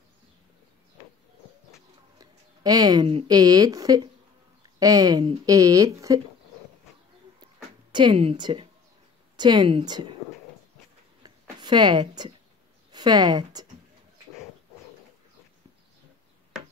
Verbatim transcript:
an eighth, an eighth, tint, tint, fat, fat,